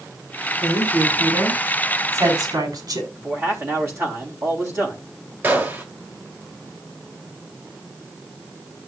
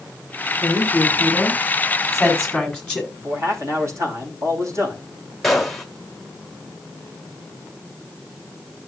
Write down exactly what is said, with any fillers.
Thank you, Peter, said Striped Chip. For half an hour's time, all was done.